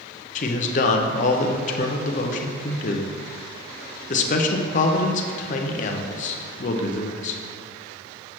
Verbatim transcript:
She has done all that maternal devotion can do. The special providence of tiny animals will do the rest.